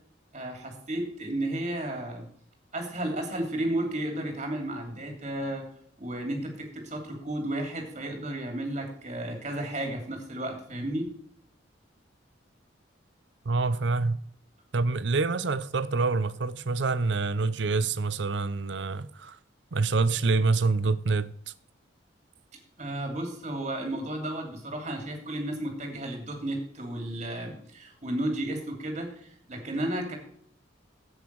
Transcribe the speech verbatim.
آآ حسّيت إن هي أسهل أسهل framework يقدر يتعامل مع الdata وإن أنت بتكتب سطر كود واحد فيقدر يعمل لك كذا حاجة في نفس الوقت، فاهمني؟ اه فاهم. طب ليه مثلا اخترت الأول ما اخترتش مثلا نوت جي اس مثلا؟ آه، ما اشتغلتش ليه مثلا دوت نت؟ آآ بُص، هو الموضوع دوّة بصراحة أنا شايف كل الناس متجهة للDotNet وال والNode.js وكده، لكن أنا ك